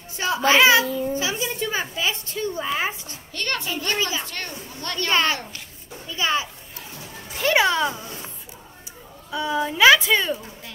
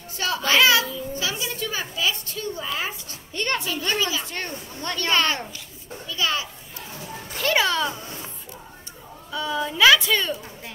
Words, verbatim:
So I have, so I'm gonna do my best two last. He got some good ones too. I'm letting y'all know. We got Tito, uh, Natu.